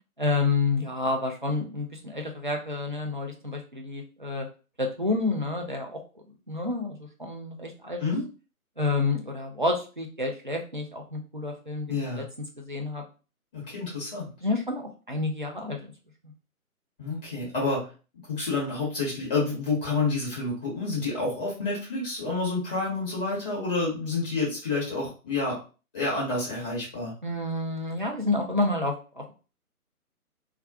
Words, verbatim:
Ähm, ja, aber schon ein bisschen ältere Werke, ne? Neulich zum Beispiel lief, äh, Platoon, ne, der auch, ne, also schon recht alt Mhm. ist. Ähm, oder Wall Street, Geld schläft nicht, auch ein cooler Film, den ich Ja. letztens gesehen habe. Okay, interessant. Ja, schon auch einige Jahre alt inzwischen. Okay, aber guckst du dann hauptsächlich äh, wo wo kann man diese Filme gucken? Sind die auch auf Netflix, Amazon Prime und so weiter oder sind die jetzt vielleicht auch, ja, eher anders erreichbar? Hm, ja, die sind auch immer mal auf auf